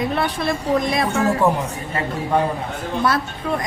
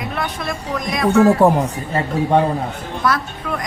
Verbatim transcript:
এগুলো আসলে পড়লে ওজনও কম আছে, এক ভরি বারো না আছে মাত্র